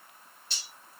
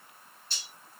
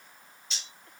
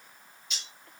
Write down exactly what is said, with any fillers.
(no speech)